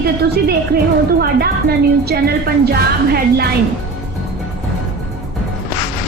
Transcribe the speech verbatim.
ਤੇ ਤੁਸੀਂ ਦੇਖ ਰਹੇ ਹੋ ਤੁਹਾਡਾ ਆਪਣਾ ਨਿਊਜ਼ ਚੈਨਲ ਪੰਜਾਬ ਹੈਡਲਾਈਨ।